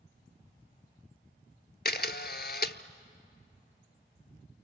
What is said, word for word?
(no speech)